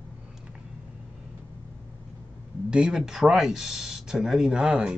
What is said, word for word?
David Price to ninety-nine.